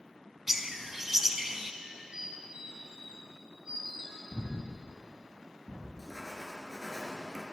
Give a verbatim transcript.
(no speech)